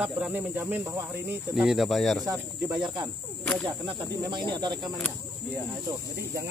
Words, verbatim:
Kita berani menjamin bahwa hari ini tetap dibayar. Bisa dibayarkan. Itu aja, karena tadi memang ini ada rekamannya. Iya, nah itu. Jadi jangan